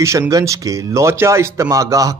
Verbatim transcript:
किशनगंज के लौचा इज्तिमागाह